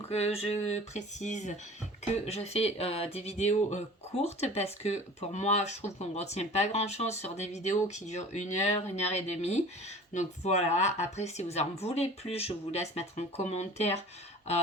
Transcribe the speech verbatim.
Donc, je précise que je fais euh, des vidéos euh, courtes parce que pour moi je trouve qu'on ne retient pas grand chose sur des vidéos qui durent une heure, une heure et demie. Donc voilà, après si vous en voulez plus, je vous laisse mettre en commentaire